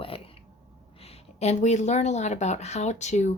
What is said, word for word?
way. And we learn a lot about how to